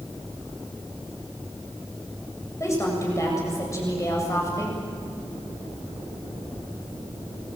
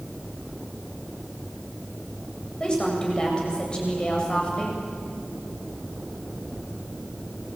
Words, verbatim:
Please don't do that, said Jimmie Dale softly.